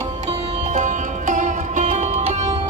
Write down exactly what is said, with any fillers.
(no speech)